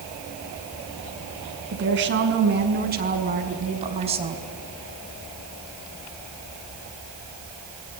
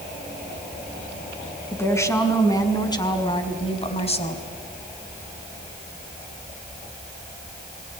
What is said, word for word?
But there shall no man nor child ride with me but myself.